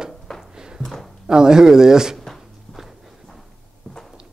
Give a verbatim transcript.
I don't know who it is.